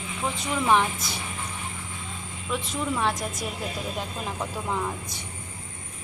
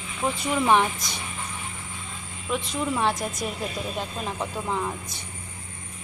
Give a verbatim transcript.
প্রচুর মাছ, প্রচুর মাছ আছে এর ভেতরে, দেখো না কত মাছ।